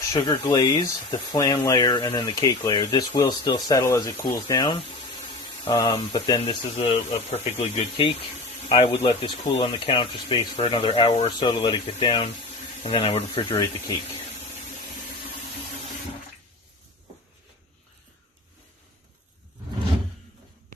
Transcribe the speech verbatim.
sugar glaze, the flan layer, and then the cake layer. This will still settle as it cools down, um, but then this is a, a perfectly good cake. I would let this cool on the counter space for another hour or so to let it get down, and then I would refrigerate the cake.